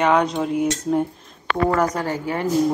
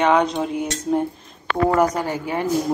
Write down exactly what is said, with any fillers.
प्याज और ये इसमें थोड़ा सा रह गया है नींबू